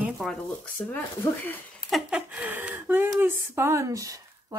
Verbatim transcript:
by the looks of it. Look at, look at this sponge.